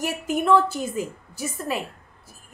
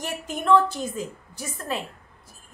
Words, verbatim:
ये तीनों चीजें जिसने